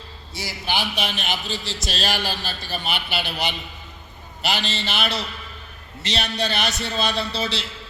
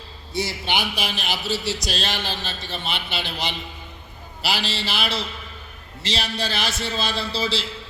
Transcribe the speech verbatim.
ఈ ప్రాంతాన్ని అభివృద్ధి చేయాలన్నట్టుగా మాట్లాడేవాళ్ళు. కానీ ఈనాడు మీ అందరి ఆశీర్వాదంతో